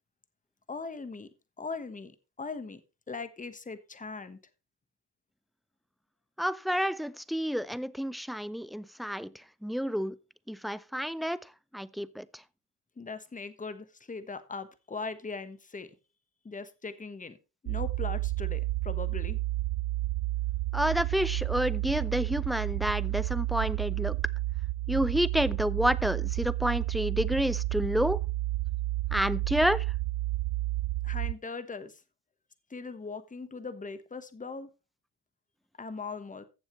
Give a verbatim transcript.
Oil me, oil me, oil me, like it's a chant. A ferret would steal anything shiny in sight. New rule. If I find it, I keep it. The snake would slither up quietly and say, just checking in. No plots today, probably. Uh, the fish would give the human that disappointed look. You heated the water zero point zero point three degrees too low? I'm tired. And turtles, still walking to the breakfast bowl? I'm almost.